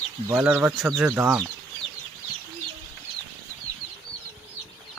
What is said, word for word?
broiler বাচ্চার যে দাম,